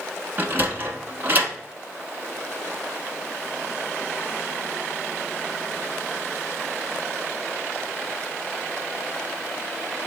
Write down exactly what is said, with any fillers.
(no speech)